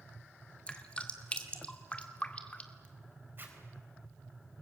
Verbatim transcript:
(no speech)